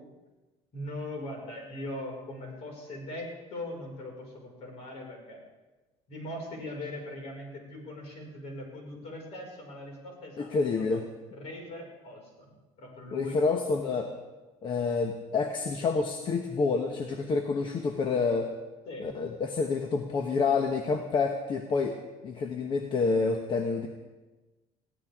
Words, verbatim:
No, guarda, io come fosse detto non te lo posso confermare perché dimostri di avere praticamente più conoscenze del conduttore stesso, ma la risposta esatta è proprio Incredibile. Rafer Alston, proprio Ray lui. Ferguson, eh, ex diciamo street ball, cioè giocatore conosciuto per Sì, eh, essere diventato un po' virale nei campetti e poi incredibilmente ottenne